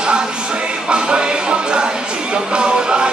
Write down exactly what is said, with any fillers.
汗水换回我燃起有够来。